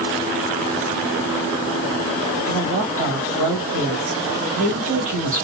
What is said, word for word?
The lockdown flow is